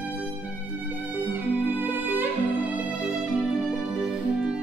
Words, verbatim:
(no speech)